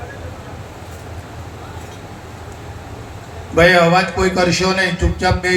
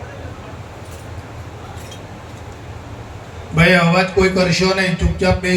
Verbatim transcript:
ભાઈ અવાજ કોઈ કરશો નહીં, ચૂપચાપ બે